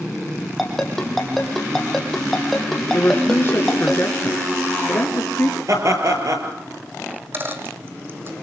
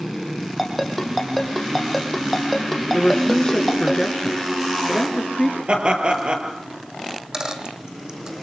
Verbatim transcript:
There were two such projections, but that was creepy.